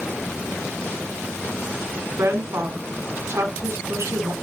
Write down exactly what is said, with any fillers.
Beim Fahren. Taktisch durchgebracht.